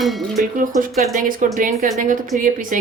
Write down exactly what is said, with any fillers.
बिल्कुल खुश्क कर देंगे, इसको ड्रेन कर देंगे तो फिर ये पीसेगी।